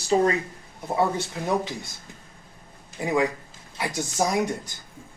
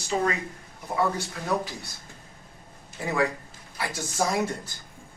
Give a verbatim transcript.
story of Argus Panoptes. Anyway, I designed it.